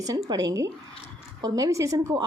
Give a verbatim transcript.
session पढ़ेंगे और मैं भी सेशन को